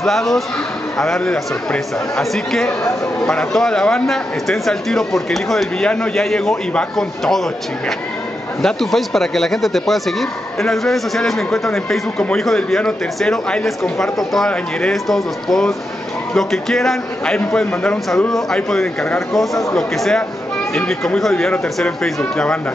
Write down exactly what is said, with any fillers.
dados a darle la sorpresa. Así que para toda la banda, esténse al tiro porque el hijo del villano ya llegó y va con todo, chinga. Da tu face para que la gente te pueda seguir. En las redes sociales me encuentran en Facebook como Hijo del Villano Tercero. Ahí les comparto toda la ñerez, todos los posts, lo que quieran. Ahí me pueden mandar un saludo, ahí pueden encargar cosas, lo que sea. El, como Hijo del Villano Tercero en Facebook, la banda.